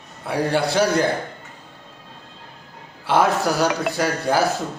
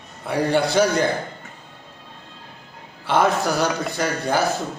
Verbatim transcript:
आणि लक्षात घ्या, आज तासापेक्षा जास्त